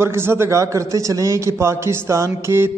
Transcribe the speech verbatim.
और के साथ आगाह करते चलें कि पाकिस्तान के